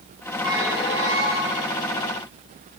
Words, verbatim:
(no speech)